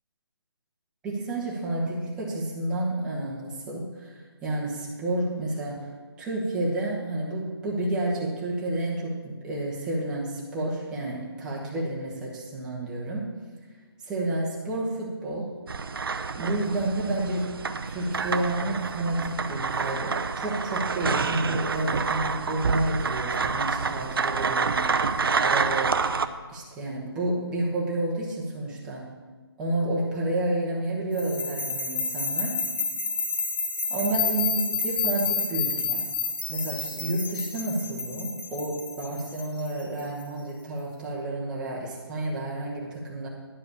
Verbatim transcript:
Peki sence fanatiklik açısından e, nasıl? Yani spor mesela Türkiye'de hani bu, bu bir gerçek. Türkiye'de en çok e, sevilen spor yani takip edilmesi açısından diyorum. Sevilen spor futbol. Bu yüzden de bence Türkiye yani fanatik bir ülke. Çok çok değil çünkü orada fanatikliğinden de biliyorsun. Maç takip edelim. Ee, işte yani bu bir hobi olduğu için sonuçta ona o parayı ayıramayabiliyorlar her zaman insanlar. Ama bence yine Türkiye fanatik bir ülke. Mesela işte yurt dışında nasıl bu? O Barcelona, Real Madrid taraftarlarında veya İspanya'da herhangi bir takımda